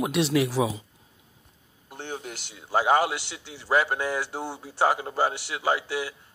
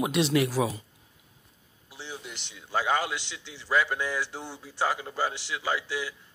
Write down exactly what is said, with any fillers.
What this Negro? Live this shit. Like all this shit these rapping ass dudes be talking about and shit like that.